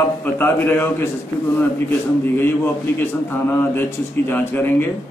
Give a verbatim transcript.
आप बता भी रहे हो कि एसएसपी को उन्होंने एप्लीकेशन दी गई है, वो एप्लीकेशन थाना अध्यक्ष उसकी जांच करेंगे।